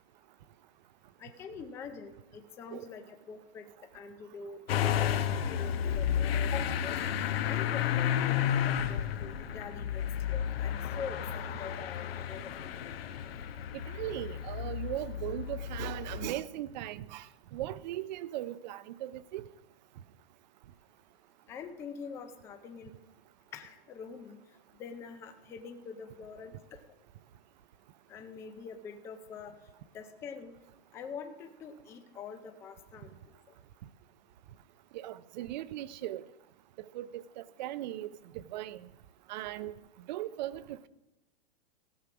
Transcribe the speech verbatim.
I can imagine. It sounds like a perfect antidote antidote to the modern stress. I am planning a trip to Italy next year. I'm so excited uh, about the food. Italy, uh, you are going to have an amazing time. What regions are you planning to visit? I am thinking of starting in Rome, then uh, heading to the Florence and maybe a bit of uh, Tuscany. I wanted to eat all the pasta and pizza. You absolutely should. The food is Tuscany, it's divine. And don't forget to